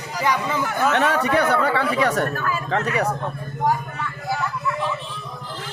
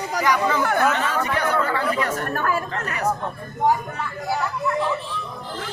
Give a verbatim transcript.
আপোনাৰ ঠিকে আছে, আপোনাৰ কাম ঠিকে আছে, কাম ঠিকে আছে।